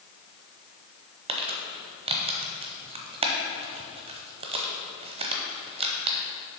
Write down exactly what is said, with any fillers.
(no speech)